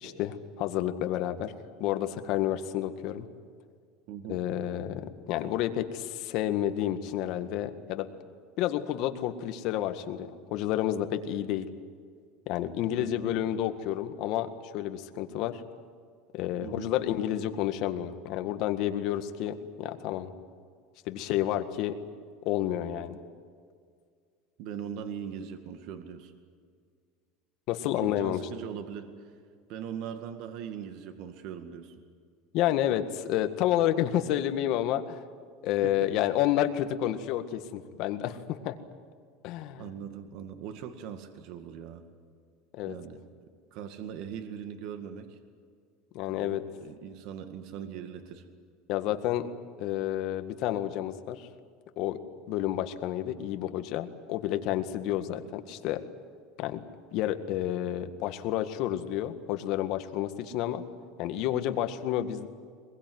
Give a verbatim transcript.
İşte hazırlıkla beraber. Bu arada Sakarya Üniversitesi'nde okuyorum. Hı hı. Ee, yani burayı pek sevmediğim için herhalde ya da biraz okulda da torpil işleri var şimdi. Hocalarımız da pek iyi değil. Yani İngilizce bölümünde okuyorum ama şöyle bir sıkıntı var. Ee, hocalar İngilizce konuşamıyor. Yani buradan diyebiliyoruz ki ya tamam işte bir şey var ki olmuyor yani. Ben ondan iyi İngilizce konuşuyorum diyorsun. Nasıl Can anlayamamıştım? sıkıcı olabilir. Ben onlardan daha iyi İngilizce konuşuyorum diyorsun. Yani evet e, tam olarak öyle söylemeyeyim ama e, yani onlar kötü konuşuyor o kesin benden. Anladım, anladım. O çok can sıkıcı olur ya. Evet. Yani karşında ehil birini görmemek Yani evet. e, insanı insanı geriletir. Ya zaten e, bir tane hocamız var. O bölüm başkanıydı. İyi bir hoca. O bile kendisi diyor zaten işte yani yer e, başvuru açıyoruz diyor hocaların başvurması için ama yani iyi hoca başvurmuyor biz